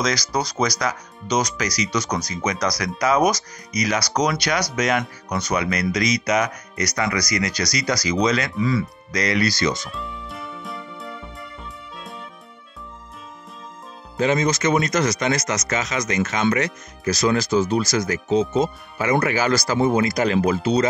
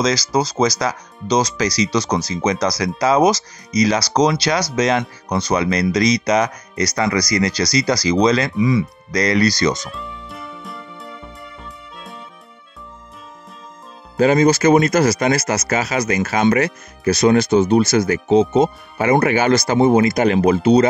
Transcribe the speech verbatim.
de estos cuesta dos pesitos con cincuenta centavos. Y las conchas, vean, con su almendrita, están recién hechecitas y huelen mmm, delicioso. Vean, amigos, qué bonitas están estas cajas de enjambre, que son estos dulces de coco. Para un regalo está muy bonita la envoltura.